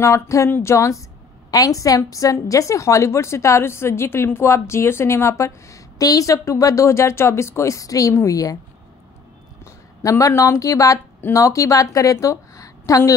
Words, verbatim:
Northern Johns, एंग सैम्पसन जैसे Hollywood सितारों से सजी फिल्म को आप जियो सिनेमा पर तेईस अक्टूबर दो हज़ार चौबीस को स्ट्रीम हुई है। नंबर नौ की बात नौ की बात करें तो ठंगला